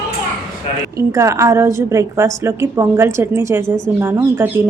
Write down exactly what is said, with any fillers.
ఇంకా ఆ రోజు బ్రేక్ఫాస్ట్లోకి పొంగల్ చట్నీ చేసేస్తున్నాను. ఇంకా తినే